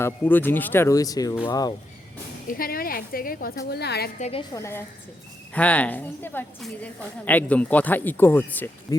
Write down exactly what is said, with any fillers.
পুরো জিনিসটা রয়েছে। ওয়াও, এখানে মানে এক জায়গায় কথা বললে আর এক জায়গায় শোনা যাচ্ছে। হ্যাঁ, শুনতে পাচ্ছি নিজের কথা, একদম কথা ইকো হচ্ছে।